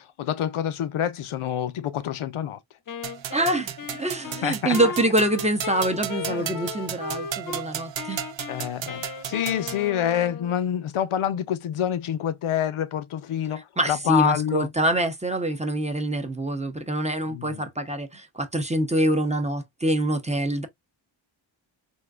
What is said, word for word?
Ho dato un'occhiata sui prezzi, sono tipo quattrocento a notte. Ah, il doppio di quello che pensavo, già pensavo che duecento era alto per una notte. Eh, eh. Sì, sì, eh, ma n stiamo parlando di queste zone Cinque Terre, Portofino, Ma sì, ma Rapallo. ascolta, a me 'ste robe mi fanno venire il nervoso, perché non è non puoi Mh. far pagare quattrocento euro una notte in un hotel d